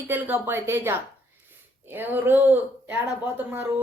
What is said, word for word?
తెలుగు అబ్బాయి తేజ ఎవరు ఏడ పోతున్నారు